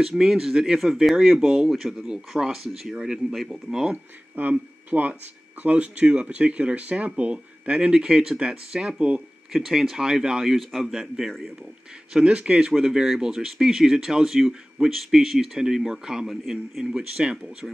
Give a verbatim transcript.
this means is that if a variable, which are the little crosses here, I didn't label them all, um, plots close to a particular sample, that indicates that that sample contains high values of that variable. So in this case, where the variables are species, it tells you which species tend to be more common in, in which samples, or